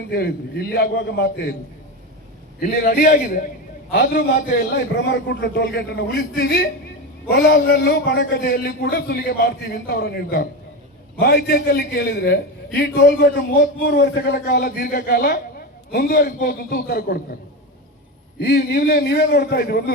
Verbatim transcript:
ಅಂತ ಹೇಳಿದ್ರು. ಇಲ್ಲಿ ಆಗುವಾಗ ಮಾತೇ ಇಲ್ಲ, ಇಲ್ಲಿ ರೆಡಿ ಆಗಿದೆ ಆದ್ರೂ ಮಾತೇ ಇಲ್ಲ. ಈ ಬ್ರಹ್ಮರಕುಂಟ್ಲ ಟೋಲ್ ಗೇಟ್ ಅನ್ನು ಉಳಿಸ್ತೀವಿ, ಕೋಲಾರದಲ್ಲೂ ಪಣಕದೆಯಲ್ಲಿ ಕೂಡ ಸುಲಿಗೆ ಮಾಡ್ತೀವಿ ಅಂತ ಅವರ ನಿರ್ಧಾರ. ಮಾಹಿತಿಯಲ್ಲಿ ಕೇಳಿದ್ರೆ ಈ ಟೋಲ್ ಗೇಟ್ ಮೂವತ್ಮೂರು ವರ್ಷಗಳ ಕಾಲ ದೀರ್ಘಕಾಲ ಮುಂದುವರಿಸಬಹುದು ಅಂತ ಉತ್ತರ ಕೊಡ್ತಾರೆ. ಈ ನೀವೇ ನೀವೇ ನೋಡ್ತಾ ಇದ್ರಿ ಒಂದು